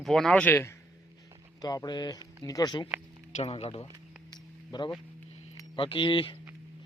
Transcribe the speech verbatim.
Phone આવશે તો આપણે નીકળશું ચણા કાઢવા, બરાબર. બાકી